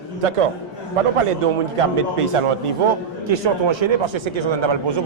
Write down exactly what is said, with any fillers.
D'accord. Pas non parler de monde qui a mis le pays à notre niveau, question tout enchaîner parce que c'est question qu'on a pas le poser.